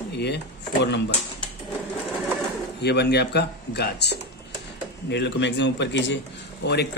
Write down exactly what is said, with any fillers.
ये four number, ये बन गया आपका गाज। नीडल को मैक्सिमम ऊपर कीजिए और एक